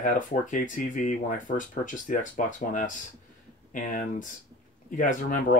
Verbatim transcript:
I had a four K T V when I first purchased the Xbox One S, and you guys remember